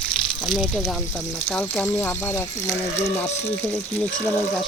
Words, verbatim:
আমি এটা জানতাম না। কালকে আমি আবার এক মানে যে নার্সারি থেকে কিনেছিলাম ওই গাছ